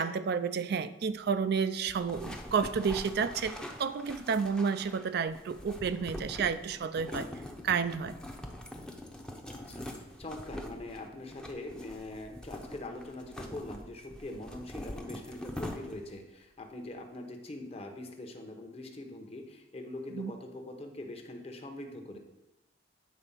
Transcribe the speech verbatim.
জানতে পারবে যে হ্যাঁ, কি ধরনের সম কষ্ট দিয়ে সে যাচ্ছে, তখন কিন্তু তার মন মানসিকতাটা আরেকটু ওপেন হয়ে যায়। সে আরেকটু সদয় হয়, কাইন্ড হয়। চমৎকার! মানে আপনার সাথে অ্যা আজকের আলোচনা যেটা করলাম যে সত্যি মননশীল এবং বেশ খানিকটা গভীর হয়েছে। আপনি যে আপনার যে চিন্তা, বিশ্লেষণ এবং দৃষ্টিভঙ্গি এগুলো কিন্তু হুম। কথোপকথনকে বেশ খানিকটা সমৃদ্ধ করে